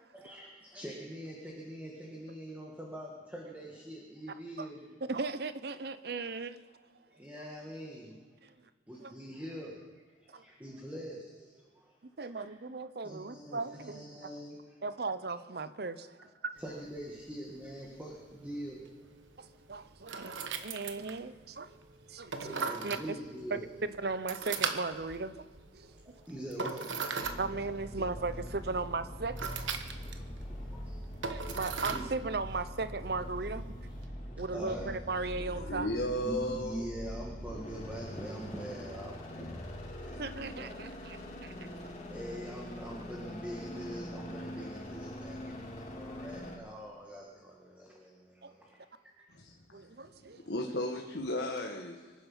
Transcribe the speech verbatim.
Checking in, checking in, checking in. You know what I'm talking about? Turkey that shit. You feel? Yeah, I mean, we we here, we blessed. You say, Mommy, do me a favor. Reach my AirPods off my purse. Turkey that shit, man. Fuck the deal. Mm-hmm. I'm sipping on my second margarita. You said what? I'm in this motherfucker sipping on my second. My, I'm sipping on my second margarita with a little uh, Grand Marnier on top. Yo, yeah, I'm fucked up. I'm bad. Hey, I'm, I'm putting big into this. I'm putting big into this, man. Right now, I got to think like that. What's up with you guys?